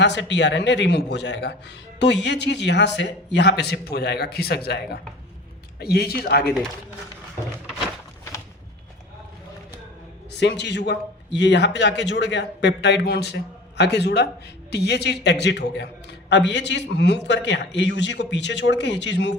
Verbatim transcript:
यहाँ से tRNA remove हो जाएगा, तो ये चीज़ यहाँ से यहाँ पे शिफ्ट हो जाएगा, खिसक जाएगा। यही चीज़ आगे देखिए, सेम चीज़ हुआ, ये यहाँ पे जाके जुड़ गया पेप्टाइड बॉन्ड से, आके जुड़ा तो ये चीज़ एग्जिट हो गया। अब ये चीज़ मूव करके यहाँ एयूजी को पीछे छोड़ के ये चीज़ मूव